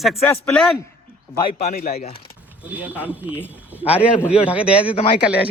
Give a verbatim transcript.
Success plan भाई पानी लाएगा। अरे यार भूरी उठा के दे दे तुम्हारी कल